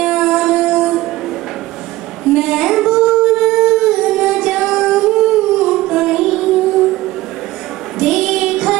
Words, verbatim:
मैं